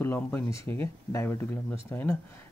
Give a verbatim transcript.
त्यो लम्प निस्क्यो के डाइभर्टिकुलम जस्तो हैन